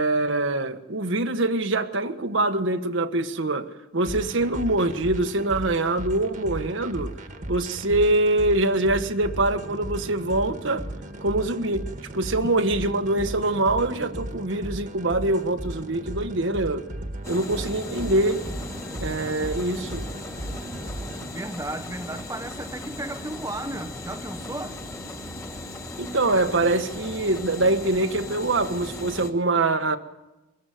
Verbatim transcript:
é, o vírus ele já está incubado dentro da pessoa. Você sendo mordido, sendo arranhado ou morrendo, você já, já se depara quando você volta como zumbi. Tipo, se eu morri de uma doença normal, eu já tô com o vírus incubado e eu volto zumbi. Que doideira. Eu, eu não consigo entender é, isso. Verdade, verdade. Parece até que pega pelo ar, né? Já pensou? Então, é, parece que dá a entender que é pelo ar, como se fosse alguma